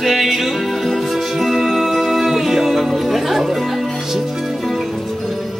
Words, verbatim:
ている。